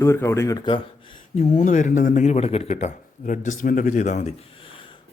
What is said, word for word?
രണ്ട് പേർക്ക് അവിടെയും കിടക്കുക. ഇനി മൂന്ന് പേരുണ്ടെന്നുണ്ടെങ്കിൽ ഇവിടെ കിടക്കട്ടോ, ഒരു അഡ്ജസ്റ്റ്മെൻ്റ് ഒക്കെ ചെയ്താൽ മതി.